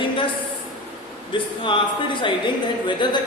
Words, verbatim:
In this, this uh, after deciding that whether the